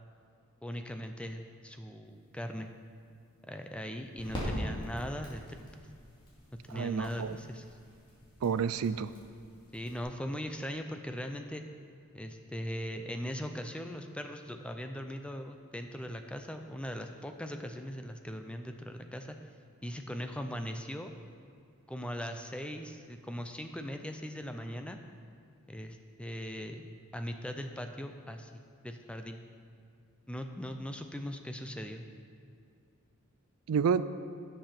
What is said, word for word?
únicamente su carne eh, ahí y no tenía nada de trito, no tenía Ay, no, nada de seso. Pobrecito. Sí, no, fue muy extraño porque realmente este, en esa ocasión los perros do- habían dormido dentro de la casa, una de las pocas ocasiones en las que dormían dentro de la casa, y ese conejo amaneció como a las seis, eh, como cinco y media, seis de la mañana, este, a mitad del patio, así, del jardín. No, no, no supimos qué sucedió. Yo creo